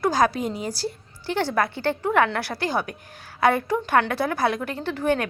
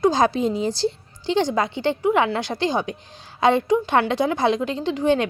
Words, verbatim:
একটু ভাপিয়ে নিয়েছি, ঠিক আছে। বাকিটা একটু রান্নার সাথেই হবে। আর একটু ঠান্ডা জলে ভালো করে কিন্তু ধুয়ে নেবে।